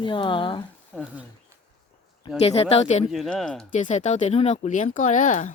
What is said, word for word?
nhỏ. Chị sẽ tao tiền, chị sẽ tao tiền hôm nào của liếng coi đó.